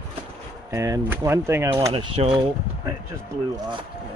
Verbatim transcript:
And one thing I want to show, it just blew off.